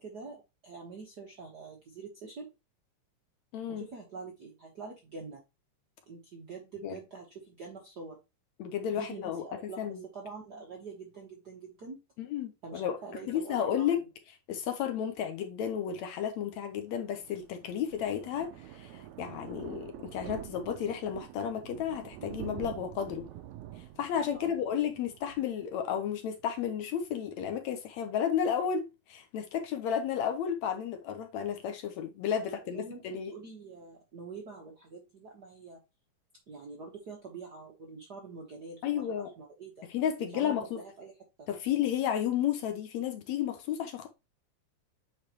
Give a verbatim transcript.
كده اعملي search على جزيرة سيشل إمم. وشوفي هيطلع لِك إيه، هيطلع لِك الجنة، أنتِ بجد، بجد. بجد هتشوفي الجنة في صور. بجد الواحد في لو ناس هتروح بس أساسًا طبعًا غالية جدًا، جدًا، جدًا، إمم، فمش ولو عارفة كنت ألاقي لسه طبعًا هاقول لِك السفر ممتع جدًا والرحلات ممتعة جدًا، بس التكاليف بتاعتها يعني أنتِ عشان تضبّطي رحلة محترمة كده هتحتاجي مبلغ وقدره، فإحنا عشان كده آه. باقول لِك نستحمل أو مش نستحمل، نشوف ال الأماكن السياحية في بلدنا الأول، نستكشف بلدنا الأول، بعدين نبقى نروح بقى نستكشف البلاد بتاعة زي الناس ما أنتِ التانيين. بتقولي نويبع والحاجات دي، لأ ما هي يعني برضه فيها طبيعة والشعب المرجانية اللي في البحر أيوه، الأحمر، إيه ده ده؟ في ناس أنتِ بتيجي لها عمرِك ما مخصوص. شُفتيها في أي طب حتة. في اللي هي عيون موسى دي، في ناس بتيجي مخصوص عشان خ